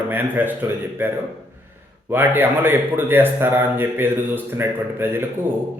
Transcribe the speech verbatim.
మేనిఫెస్టోలో చెప్పారో వాటి అమలు ఎప్పుడు చేస్తారా అని చెప్పి ఎదురు చూస్తున్నటువంటి ప్రజలకు